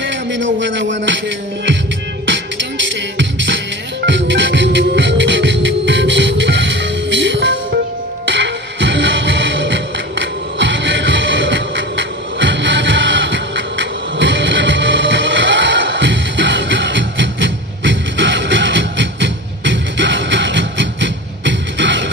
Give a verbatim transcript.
Yeah, me know when I wanna care. Don't stare, don't stare.